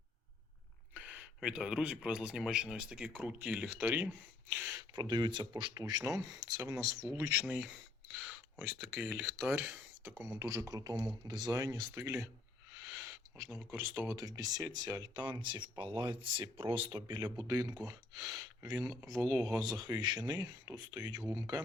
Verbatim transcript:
Вітаю, друзі! Привезли з Німеччини ось такі круті ліхтарі. Продаються поштучно. Це в нас вуличний ось такий ліхтар в такому дуже крутому дизайні, стилі. Можна використовувати в бесідці, альтанці, в палаці, просто біля будинку. Він вологозахищений. Тут стоїть гумка.